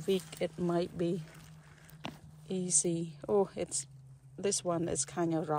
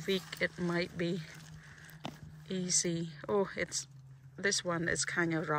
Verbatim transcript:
think it might be easy. Oh, it's this one is kind of rough.